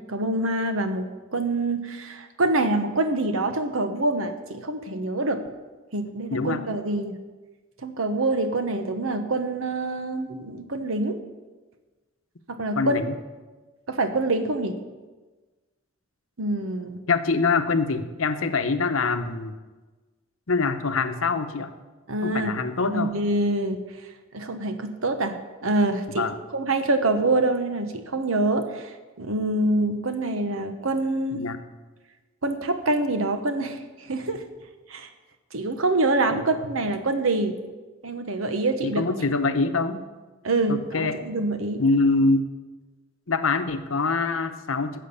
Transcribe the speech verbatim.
có bông hoa và một con con này là một con gì đó trong cờ vua mà chị không thể nhớ được. Thì đây là Đúng con rồi. cờ gì? Trong cờ vua thì con này giống là quân ờ, quân lính hoặc là Quân quân lính. có phải quân lính không nhỉ? Ừm, Theo chị nó là quân gì? Em sẽ gợi ý nó là nó là thuộc hàng sau chị ạ. Không phải là À, hàng tốt đâu. ừ, không phải con tốt à? Ờ, chị Vâng. cũng không hay chơi cờ vua đâu nên là chị không nhớ. Ừm, con này là quân Dạ. quân tháp canh gì đó, con này chị cũng không nhớ lắm con này là con gì. Em có thể gợi ý cho chị Chị có được muốn không sử nhỉ? dụng gợi ý không? Ừ, Ok. có, chị dùng gợi ý. Ừm, Đáp án thì có sáu chữ